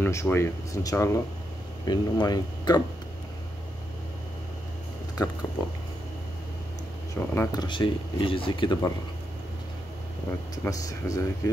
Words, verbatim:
منه شوية بس ان شاء الله انه ما ينكب يتكبكب والله. شو انا اكره شيء يجي زي كده برا وتمسح زي كده.